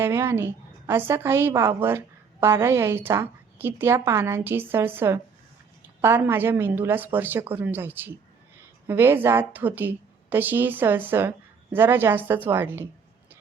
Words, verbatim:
दैवाने असा काही वावर वारा यायचा की त्या पानांची सळसळ पार माझ्या मेंदूला स्पर्श करून जायची. वेळ जात होती तशी ही सळसळ जरा जास्तच वाढली.